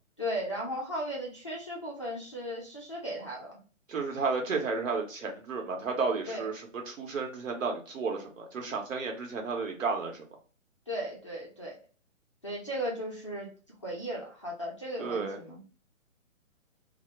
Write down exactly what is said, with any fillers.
对，然后皓月的缺失部分是诗诗给他的。就是他的，这才是他的潜质嘛，他到底是对什么出身，之前到底做了什么，就是赏香宴之前他到底干了什么。对对对，所以这个就是回忆了。好的，这个有问题对，吗？